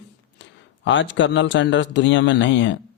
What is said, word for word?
आज colonel Sanders दुनिया में नहीं है।